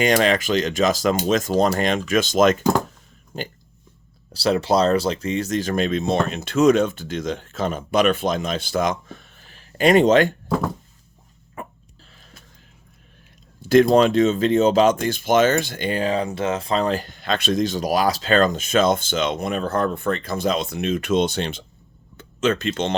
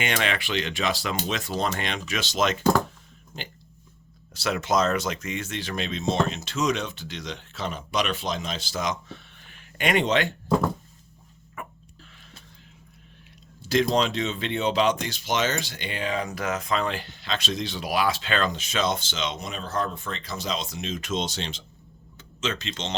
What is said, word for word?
can actually adjust them with one hand, just like a set of pliers like these. These are maybe more intuitive to do the kind of butterfly knife style. Anyway, did want to do a video about these pliers, and uh, finally, actually these are the last pair on the shelf, so whenever Harbor Freight comes out with a new tool, it seems there are people